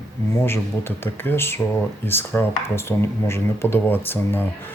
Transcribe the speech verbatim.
Може бути таке, що іскра просто може не подаватися на